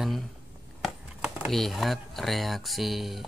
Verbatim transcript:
Dan lihat reaksi